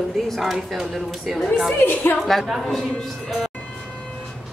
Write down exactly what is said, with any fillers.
These already felt a little with silk. Let me like see. Like,